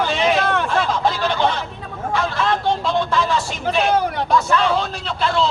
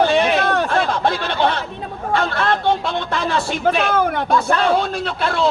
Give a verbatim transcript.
Balik ko na ko ha. Ang akong pangutana simple. Basahon ninyo karon.